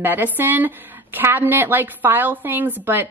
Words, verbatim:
medicine cabinet like file things, but